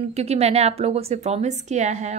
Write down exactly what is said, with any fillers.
क्योंकि मैंने आप लोगों से प्रॉमिस किया है